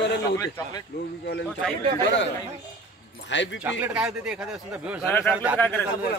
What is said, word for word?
high BP chocolate काय होते एखाद्या